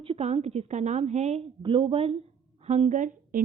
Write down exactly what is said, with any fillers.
सूचकांक जिसका नाम है ग्लोबल हंगर